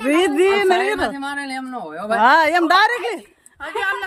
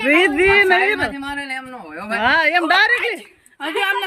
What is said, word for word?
રીધી ને હા એમ ડાયરેક્ટલી